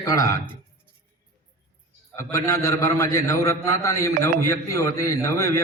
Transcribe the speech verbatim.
કળા હતી. અકબરના દરબારમાં જે નવરત્ન હતા ને એ નવ વ્યક્તિઓ હતી, નવે